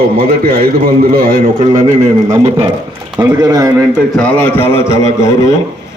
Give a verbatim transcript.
మొదటి ఐదు మందిలో ఆయన ఒకళ్ళని నేను నమ్ముతాను. అందుకని ఆయన అంటే చాలా చాలా చాలా గౌరవం.